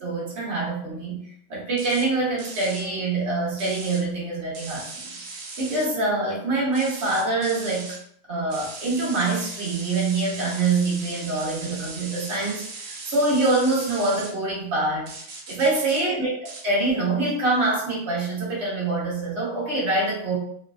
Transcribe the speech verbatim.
So it's not harder for me. But pretending like I'm studied, uh, studying everything is very hard for me. Because uh, like my, my father is like uh, into my stream, even he have done his degree and all into the computer science. So he almost know all the coding part. If I say like study no, he'll come ask me questions. Okay, tell me what is this? Oh, okay, write the code.